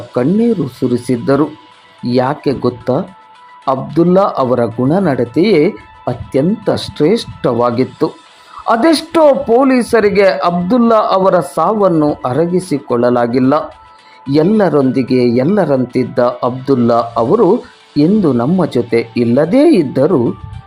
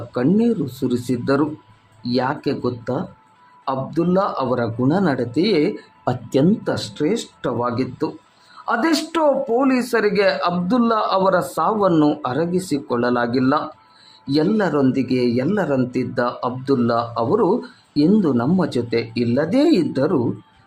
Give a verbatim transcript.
ಕಣ್ಣೀರು ಸುರಿಸಿದ್ದರು. ಯಾಕೆ ಗೊತ್ತಾ? ಅಬ್ದುಲ್ಲಾ ಅವರ ಗುಣನಡತೆಯೇ ಅತ್ಯಂತ ಶ್ರೇಷ್ಠವಾಗಿತ್ತು. ಅದೆಷ್ಟೋ ಪೊಲೀಸರಿಗೆ ಅಬ್ದುಲ್ಲಾ ಅವರ ಸಾವನ್ನು ಅರಗಿಸಿಕೊಳ್ಳಲಾಗಿಲ್ಲ. ಎಲ್ಲರೊಂದಿಗೆ ಎಲ್ಲರಂತಿದ್ದ ಅಬ್ದುಲ್ಲಾ ಅವರು ಇಂದು ನಮ್ಮ ಜೊತೆ ಇಲ್ಲದೇ ಇದ್ದರೂ